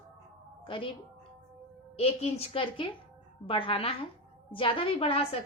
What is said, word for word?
करीब एक इंच करके बढ़ाना है। ज़्यादा भी बढ़ा सकते